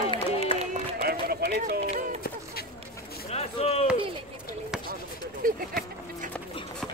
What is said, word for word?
Bueno, Juanito. ¡Brazo!